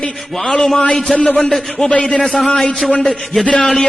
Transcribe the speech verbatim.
വാളുമായി ചെന്നുകൊണ്ട് ഉബൈദിനെ സഹായിച്ചുകൊണ്ട് എതിരാളിയെ